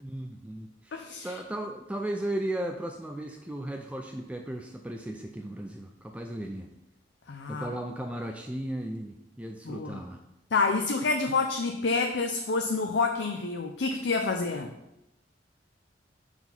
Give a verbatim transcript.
Uhum. Ta- tal- talvez eu iria a próxima vez que o Red Hot Chili Peppers aparecesse aqui no Brasil. Capaz eu iria. Eu pagava Ah, um camarotinho e ia boa. desfrutar lá. Tá, e se o Red Hot Chili Peppers fosse no Rock in Rio, o que que tu ia fazer?